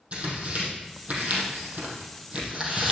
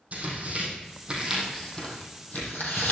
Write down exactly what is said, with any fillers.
(no speech)